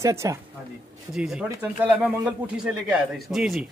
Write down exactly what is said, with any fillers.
अच्छा जी जी जी थोड़ी चंचल है, मैं मंगलपुठी से लेके आया था इसको। जी जी